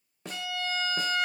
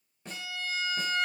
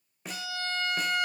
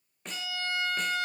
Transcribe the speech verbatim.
(no speech)